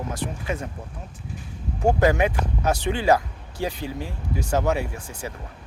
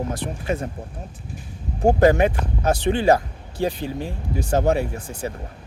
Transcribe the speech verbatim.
Information très importante pour permettre à celui-là qui est filmé de savoir exercer ses droits.